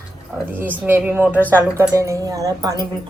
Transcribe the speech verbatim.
और इसमें भी मोटर चालू करने नहीं आ रहा है, पानी बिल्कुल